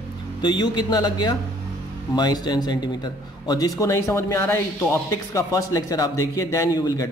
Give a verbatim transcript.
तो यू कितना लग गया, माइनस टेन सेंटीमीटर। और जिसको नहीं समझ में आ रहा है तो ऑप्टिक्स का फर्स्ट लेक्चर आप देखिए, देन यू विल गेट